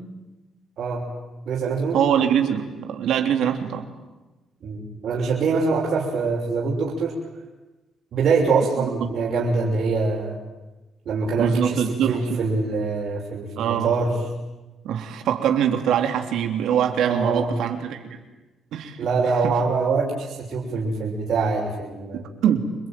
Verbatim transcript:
اه، جريز اناتومي. هو اللي جريز لا جريز اناتومي طبعا. انا اللي شدني مثلا اكتر في في ذا جود دكتور، بدايته اصلا يعني جامده، اللي هي لما كان راكب بالظبط شيست تيوب في الدكتور. ال- في في اه. المطار. فكرني دكتور علي حسيب، اوعى تعمل مواقف اه، عن كده. لا لا، هو هو راكب شيست تيوب في ال- في البتاع يعني في ال-